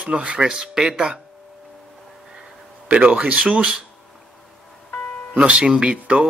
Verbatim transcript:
nos respeta, pero Jesús nos invitó